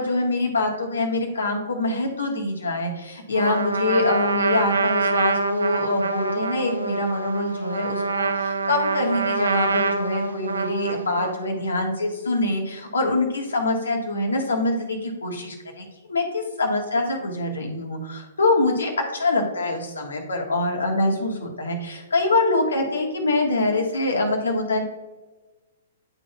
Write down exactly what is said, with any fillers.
जो है मेरी बातों को या मेरे काम को महत्व दी जाए या मुझे अ, मेरे आत्मविश्वास को अ, बोलते हैं ना एक मेरा मनोबल जो है उसको कम करने की जगह पर जो है कोई मेरी बात जो है ध्यान से सुने और उनकी समस्या जो है ना समझने की कोशिश करे कि मैं किस समस्या से गुजर रही हूँ। तो मुझे अच्छा लगता है उस समय पर और अ, महसूस होता है। कई बार लोग कहते हैं कि मैं धैर्य से अ, मतलब होता है